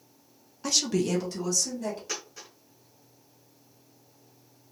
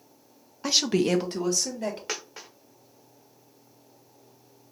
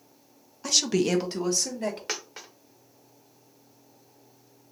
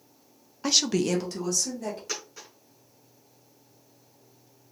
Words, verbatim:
I shall be able to assume that